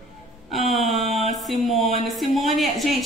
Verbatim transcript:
Ah, Simone, Simone, gente,